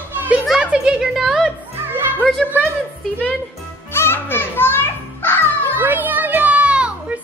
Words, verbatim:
Did Santa get your notes? Yeah. Where's your present, Steven? Where'd you